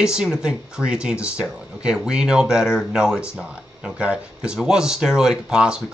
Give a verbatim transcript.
they seem to think creatine's a steroid. Okay, we know better. No, it's not. Okay, because if it was a steroid, it could possibly